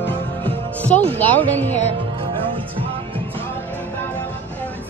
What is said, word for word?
So loud in here.